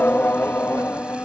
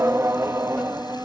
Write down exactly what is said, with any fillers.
(no speech)